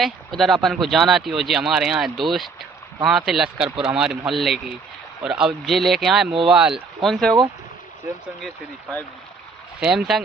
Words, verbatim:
उधर अपन को जाना थी। वो जी हमारे यहाँ दोस्त कहाँ से, लश्करपुर हमारे मोहल्ले की। और अब जी लेके आए मोबाइल, कौन से हो? Samsung A three five Samsung